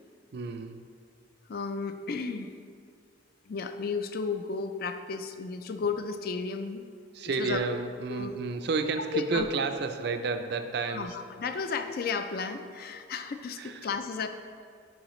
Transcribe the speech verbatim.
Hmm. Um, yeah, we used to go practice. We used to go to the stadium, which was our Stadium. home, Mm-hmm. So you can skip your playground. classes right at that Ah, times. that was actually our plan to skip classes at